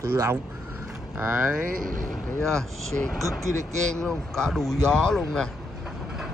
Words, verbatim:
tự động. Đấy, thấy chưa? Xe cực kỳ đẹp keng luôn, cả đùi gió luôn nè.